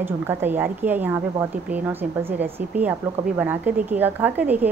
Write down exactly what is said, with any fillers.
झुनका तैयार किया। यहाँ पे बहुत ही प्लेन और सिंपल सी रेसिपी, आप लोग कभी बना के देखिएगा, खा के देखिएगा।